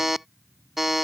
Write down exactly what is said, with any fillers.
(no speech)